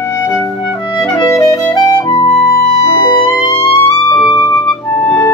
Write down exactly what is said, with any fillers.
(no speech)